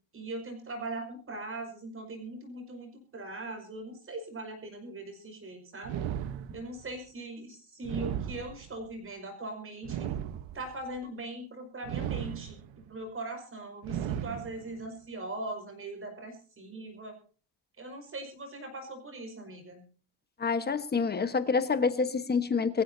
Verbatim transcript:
E eu tenho que trabalhar com prazos, então tem muito, muito, muito prazo. Eu não sei se vale a pena viver desse jeito, sabe? Eu não sei se, se o que eu estou vivendo atualmente está fazendo bem para minha mente e para o meu coração. Eu me sinto, às vezes, ansiosa, meio depressiva. Eu não sei se você já passou por isso, amiga. Ah, já sim. Eu só queria saber se esse sentimento